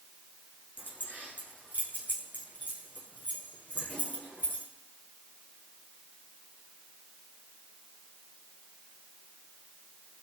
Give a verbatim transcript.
(no speech)